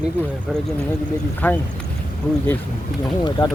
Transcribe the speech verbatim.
બીજું ઘરે જઈને મેગી બેગી ખાઈને ભૂલી જઈશું બીજું હું ટાટા